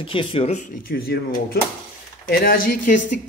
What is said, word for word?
kesiyoruz. iki yüz yirmi voltu. Enerjiyi kestik.